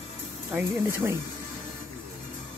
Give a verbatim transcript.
Are you in between?